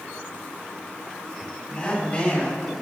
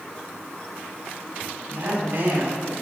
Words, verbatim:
Bad man.